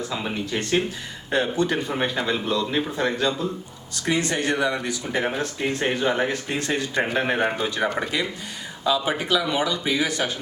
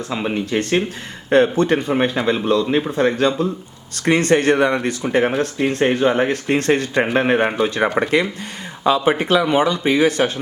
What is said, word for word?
సంబంధించేసి పూర్తి information available అవుతుంది. ఇప్పుడు ఫర్ ఎగ్జాంపుల్ స్క్రీన్ సైజ్ ఏదైనా తీసుకుంటే కనుక స్క్రీన్ సైజు అలాగే స్క్రీన్ సైజ్ ట్రెండ్ అనే దాంట్లో వచ్చేటప్పటికి ఆ పర్టికులర్ మోడల్ ప్రీవియస్ సెక్షన్